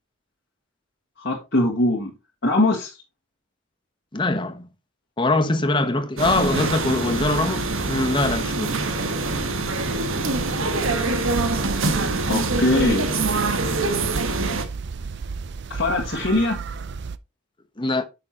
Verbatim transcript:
خط هجوم راموس. لا يا عم، هو راموس لسه بيلعب دلوقتي؟ اه قصدك ونزال راموس؟ لا لا مش ممكن. اوكي كفاراتسخيليا. لا